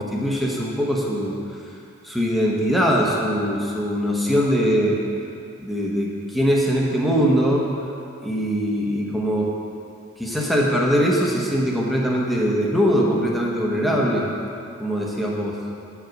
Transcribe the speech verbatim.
constituye su, un poco su, su identidad, su, su noción de, de, de quién es en este mundo, y, y como quizás al perder eso se siente completamente desnudo, completamente vulnerable, como decías vos.